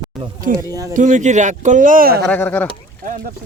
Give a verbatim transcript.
তুমি কি রাগ করলা?